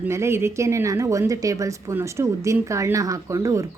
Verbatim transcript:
ಆಮೇಲೆ ಇದಕ್ಕೇನೆ ನಾನು ಒಂದು ಟೇಬಲ್ ಸ್ಪೂನಷ್ಟು ಉದ್ದಿನ ಕಾಳನ್ನ ಹಾಕ್ಕೊಂಡು ಹುರ್ಕೊ